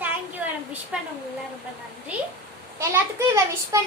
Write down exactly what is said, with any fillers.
Thank you. எனக்கு wish பண்ணவங்க ரொம்ப நன்றி. எல்லாத்துக்கும் இவ விஷ் பண்ணி